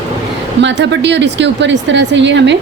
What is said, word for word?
माथा पट्टी और इसके ऊपर इस तरह से ये हमें